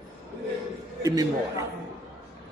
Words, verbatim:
e memoria.